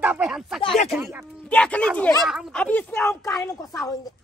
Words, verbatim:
देख लीजिए, देख लीजिए अब इसमें हम काहे में गुस्सा होंगे।